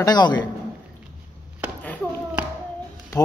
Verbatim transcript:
टंगाओगे?